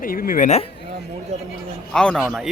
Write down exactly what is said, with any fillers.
ఇవి మీవేనా? అవునవునా?